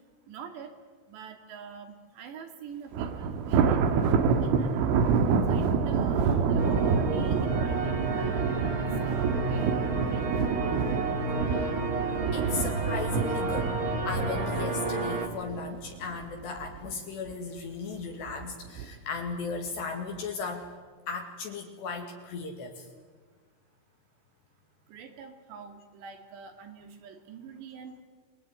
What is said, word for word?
Not it, but um, I have seen the people wear it in and out. So it uh, looked very inviting and it's uh, very friendly. It's surprisingly good. I went yesterday for lunch and the atmosphere is really relaxed and their sandwiches are actually quite creative. Creative how like uh, unusual ingredient.